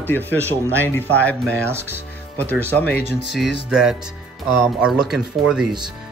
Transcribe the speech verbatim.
The official ninety-five masks, but there's some agencies that um, are looking for these.